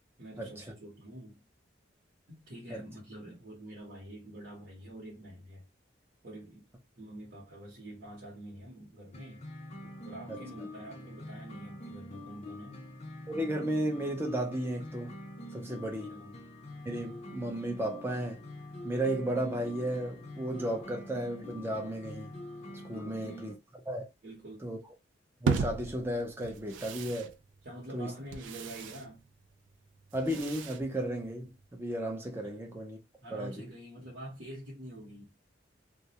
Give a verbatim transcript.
मैं तो सबसे अच्छा। छोटा हूँ। ठीक है, अच्छा। मतलब और मेरा भाई, एक बड़ा भाई है और एक बहन है, और एक मम्मी पापा, बस ये पांच आदमी हैं घर में। और आपके में अच्छा। बताया, आपने बताया नहीं आपके घर में कौन कौन है। मेरे घर में मेरी तो दादी है एक तो, सबसे बड़ी। अच्छा। मेरे मम्मी पापा हैं। मेरा एक बड़ा भाई है, वो जॉब करता है पंजाब में कहीं, स्कूल में हाँ, प्रिंसिपल है। बिल्कुल। तो वो शादीशुदा है, उसका एक बेटा भी है। क्या मतलब तो इस आपने नहीं करवाई क्या? अभी नहीं, अभी करेंगे। अभी आराम से करेंगे, कोई नहीं, आराम पढ़ाई से भी। कहीं मतलब आपकी एज कितनी होगी?